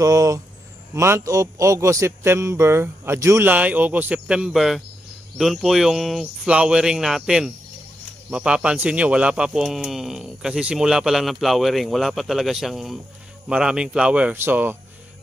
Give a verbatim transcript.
So, month of August, September, uh, July, August, September, doon po yung flowering natin. Mapapansin nyo, wala pa pong, kasi simula pa lang ng flowering, wala pa talaga siyang maraming flower. So,